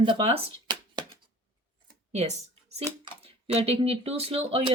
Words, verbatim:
in the past? Yes. See, you are taking it too slow or you